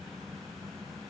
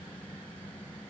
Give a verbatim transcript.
(no speech)